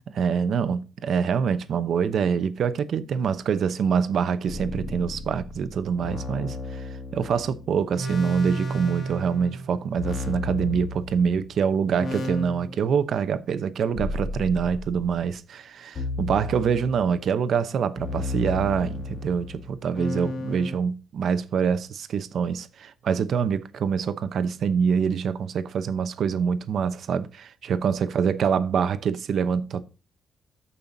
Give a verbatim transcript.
É, não, é realmente uma boa ideia. E pior que aqui tem umas coisas assim, umas barras que sempre tem nos parques e tudo mais, mas eu faço pouco, assim, não dedico muito. Eu realmente foco mais assim na academia, porque meio que é o lugar que eu tenho, não, aqui eu vou carregar peso, aqui é o lugar para treinar e tudo mais. O parque eu vejo, não, aqui é lugar, sei lá, para passear, entendeu? Tipo, talvez eu veja um- mais por essas questões. Mas eu tenho um amigo que começou com a calistenia e ele já consegue fazer umas coisas muito massas, sabe? Já consegue fazer aquela barra que ele se levanta